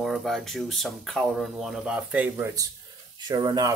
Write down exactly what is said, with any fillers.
or if I choose some color in one of our favorites. Sure enough,